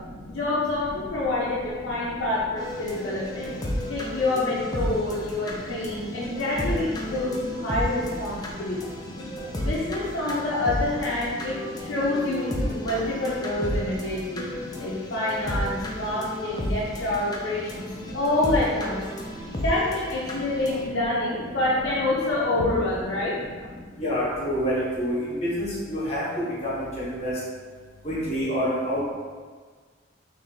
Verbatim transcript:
Jobs often provide a defined path for skill development. Take your mentor, you are trained, and gradually grow higher responsibility. Business, on the other hand, it throws you into multiple roles in a day, in finance, marketing, H R, operations, all at once. That can accelerate learning, but can also overwhelm, right? Yeah, true, very true. In business, you have to become a generalist quickly or out